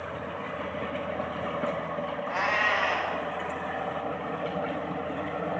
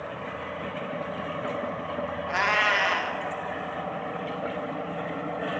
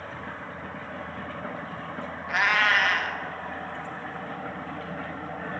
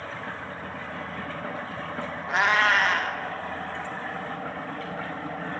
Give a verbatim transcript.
(no speech)